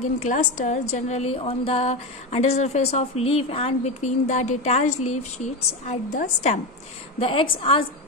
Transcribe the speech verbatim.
in clusters generally on the undersurface of leaf and between the detached leaf sheets at the stem. The eggs are